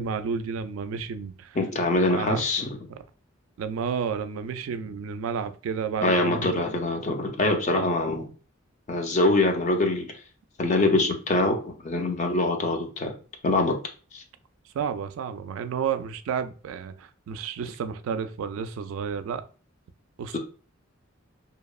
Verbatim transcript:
معلول دي لما مشي من انت عامل انا الملعب. حاسس. لما اه لما مشي من الملعب كده بعد ايوه ما ما طلع كده على طول. ايوه بصراحة ما- هزقوه يعني الراجل، خلاه لبس وبتاع، وبعدين قابله غطاه وبتاع، كان عبط. صعبة صعبة مع ان هو مش لاعب، آه، مش لسه محترف ولا لسه صغير، لا.